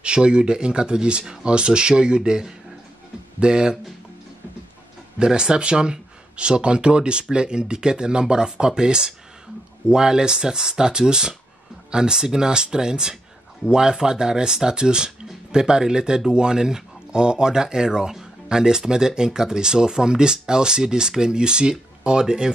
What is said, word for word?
show you the ink cartridges, also show you the the the reception. So control display indicate a number of copies, wireless set status and signal strength, Wi-Fi direct status, paper related warning or other error, and the estimated ink cartridge. So from this L C D screen you see all the information